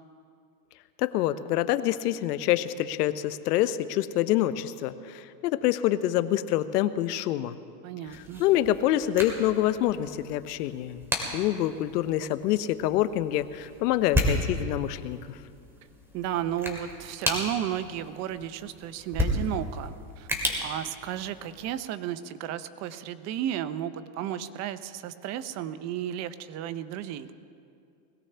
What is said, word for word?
Так вот, в городах действительно чаще встречаются стресс и чувство одиночества. Это происходит из-за быстрого темпа и шума. Понятно. Но мегаполисы дают много возможностей для общения. Клубы, культурные события, коворкинги помогают найти единомышленников. Да, но вот все равно многие в городе чувствуют себя одиноко. А скажи, какие особенности городской среды могут помочь справиться со стрессом и легче заводить друзей?